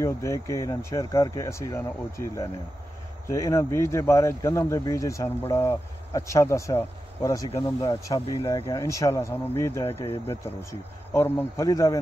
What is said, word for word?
देख के इन्होंने शेयर करके असी जाना वो चीज़ लैने तो इन्होंने बीज के बारे गंदम के बीज सानू बड़ा अच्छा दस्या और असी गंदम का अच्छा बीज लैके इंशाअल्लाह सानू उम्मीद है कि ये बेहतर हो सी और मूंगफली का